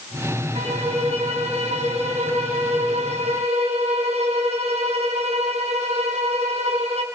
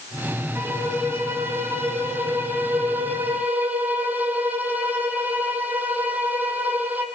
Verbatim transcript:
(no speech)